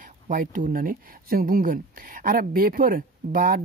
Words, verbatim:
वाइ to होननानै जों बुंगोन आरो बेफोर बा